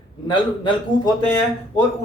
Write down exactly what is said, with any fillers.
नल नलकूप होते हैं और